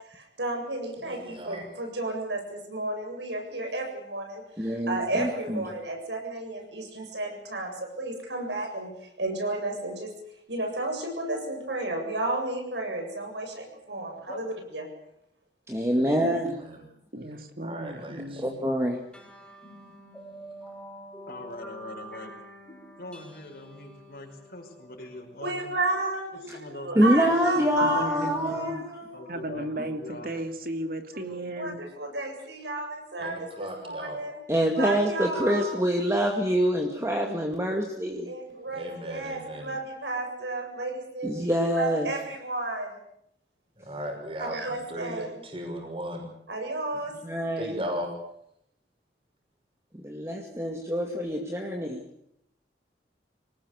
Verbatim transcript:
Dom Penny, thank you for, for joining us this morning. We are here every morning, yes, uh, every morning at seven a.m. Eastern Standard Time. So please come back and, and join us and just, you know, fellowship with us in prayer. We all need prayer in some way, shape, or form. Hallelujah. Amen. Yes, Lord. Glory. All right, all right, all right. Go ahead and meet your mics. Tell somebody you love. We love you. Love y'all. Have an amazing day. See you at ten. Wonderful day. See y'all in service this morning. And Pastor Chris, we love you, and traveling mercy. Amen. Yes, we love you, Pastor. Lady Cindy, yes. We love everyone. All right, we out in three and two and one. Adios. Right. Take y'all. Blessings, joy for your journey.